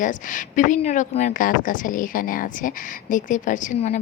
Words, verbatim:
গাছ, বিভিন্ন রকমের গাছগাছালি এখানে আছে, দেখতেই পাচ্ছেন। মানে